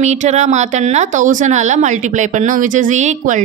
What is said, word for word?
மீட்டராக மாற்றணும்னா தௌசண்டால் மல்டிப்ளை பண்ணணும், which is equal